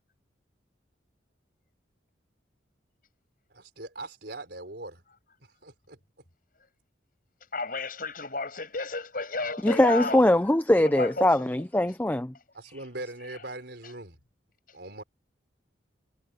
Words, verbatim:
I still, I stay out that water. I ran straight to the water and said, this is for you. You can't swim. Who said that? Solomon, you can't swim. I swim better than everybody in this room. On my